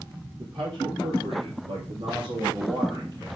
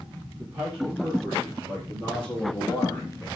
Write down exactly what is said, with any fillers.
the pipes were perforated, like the nozzle of a watering can.